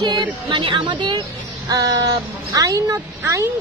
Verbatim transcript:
মানে আমাদের আইন আইন